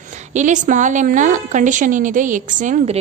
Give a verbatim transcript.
ಇಲ್ಲಿ small ಎಮ್ನ condition ಏನಿದೆ X ಇನ್ greater